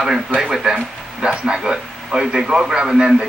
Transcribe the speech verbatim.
and play with them, that's not good. Or if they go grab and then they